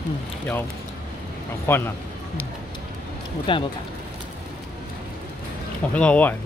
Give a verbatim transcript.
嗯，有，有款啦。我等下都等。我很好玩。